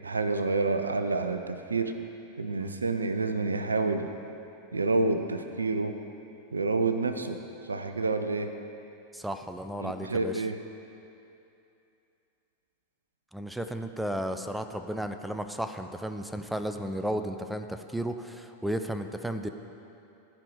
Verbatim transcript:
حاجة صغيرة أقل على التفكير. الإنسان لازم يحاول يروض تفكيره ويروض نفسه، صح كده ولا إيه؟ صح، الله ينور أنت عليك يا شايف باشا. إيه؟ انا شايف ان انت صراحة ربنا يعني كلامك صح. انت فاهم الانسان فعلا لازم أن يروض انت فاهم تفكيره، ويفهم انت فاهم